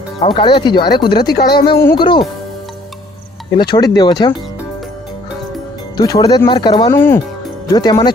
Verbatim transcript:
આવું કાળિયાથી જો. અરે કુદરતી કાળિયા હું શું કરું? એટલે છોડી જ દેવો છે એમ? તું છોડી દે મારે કરવાનું હું? જો તે મને